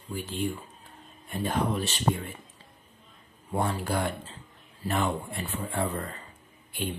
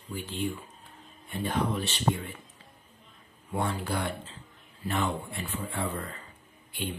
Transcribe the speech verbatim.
with you and the Holy Spirit, one God, now and forever. Amen.